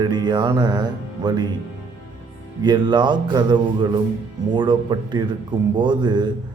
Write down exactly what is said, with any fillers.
சரியான வழி. எல்லா கதவுகளும் மூடப்பட்டிருக்கும் போது